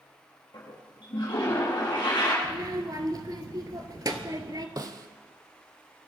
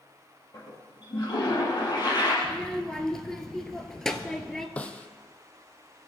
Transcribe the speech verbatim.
one twenty right?